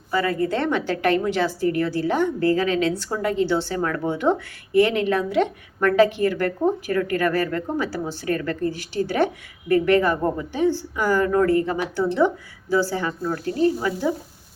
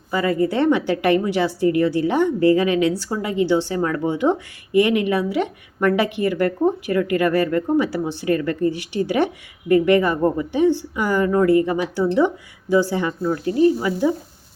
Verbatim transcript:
ಪರಾಗಿದೆ ಮತ್ತು ಟೈಮು ಜಾಸ್ತಿ ಹಿಡಿಯೋದಿಲ್ಲ. ಬೇಗನೆ ನೆನೆಸ್ಕೊಂಡಾಗ ಈ ದೋಸೆ ಮಾಡ್ಬೋದು. ಏನಿಲ್ಲ ಅಂದರೆ ಮಂಡಕ್ಕಿ ಇರಬೇಕು, ಚಿರೋಟಿ ರವೆ ಇರಬೇಕು ಮತ್ತು ಮೊಸರು ಇರಬೇಕು. ಇದಿಷ್ಟಿದ್ರೆ ಬೇಗ ಬೇಗ ಆಗೋಗುತ್ತೆ. ನೋಡಿ ಈಗ ಮತ್ತೊಂದು ದೋಸೆ ಹಾಕಿ ನೋಡ್ತೀನಿ. ಒಂದು